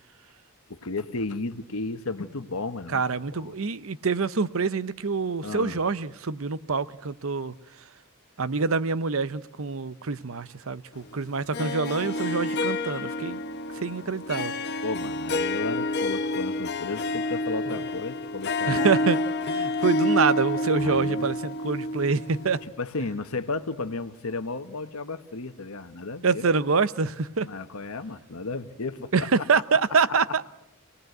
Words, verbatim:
Eu queria ter ido, que isso é muito bom, mano. Cara, é muito bom. E, e teve a surpresa ainda que o ah. Seu Jorge subiu no palco e cantou Amiga da Minha Mulher junto com o Chris Martin, sabe? Tipo, o Chris Martin tocando violão e o Seu Jorge cantando. Eu fiquei sem acreditar. Pô, mano, aí eu falou que foi uma surpresa, você quer falar outra coisa, falou foi do nada o Seu Jorge aparecendo com Coldplay. Tipo assim, não sei pra tu, pra mim seria mal, mal de água fria, tá ligado? Nada a ver. Você não gosta? Ah, qual é, mano? Nada a ver, pô.